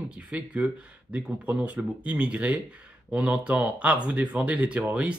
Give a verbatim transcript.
qui fait que dès qu'on prononce le mot immigré, on entend « Ah, vous défendez les terroristes ».